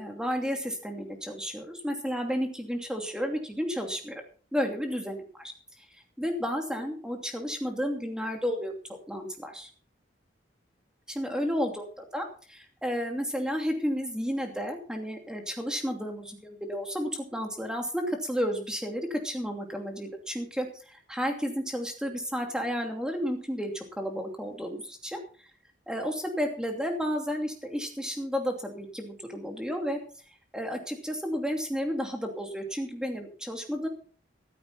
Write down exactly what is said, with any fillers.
vardiya sistemiyle çalışıyoruz. Mesela ben iki gün çalışıyorum, iki gün çalışmıyorum. Böyle bir düzenim var. Ve bazen o çalışmadığım günlerde oluyor bu toplantılar. Şimdi öyle olduğunda da e, mesela hepimiz yine de hani e, çalışmadığımız gün bile olsa bu toplantılara aslında katılıyoruz bir şeyleri kaçırmamak amacıyla. Çünkü herkesin çalıştığı bir saate ayarlamaları mümkün değil çok kalabalık olduğumuz için. E, o sebeple de bazen işte iş dışında da tabii ki bu durum oluyor ve e, açıkçası bu benim sinirimi daha da bozuyor. Çünkü benim çalışmadığım